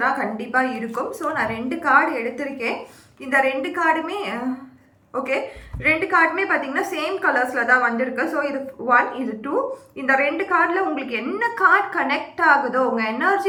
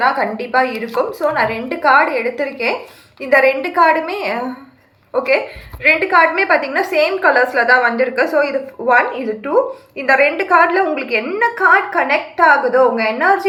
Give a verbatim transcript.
கண்டிப்பாக இருக்கும். ஸோ நான் ரெண்டு கார்டு எடுத்திருக்கேன். இந்த ரெண்டு கார்டுமே ஓகே ரெண்டு கார்டுமே பார்த்தீங்கன்னா சேம் கலர்ஸில் தான் வந்திருக்கு. ஸோ இது ஒன் இது டூ. இந்த ரெண்டு கார்டில் உங்களுக்கு என்ன கார்டு கனெக்ட் ஆகுதோ, உங்கள் எனர்ஜி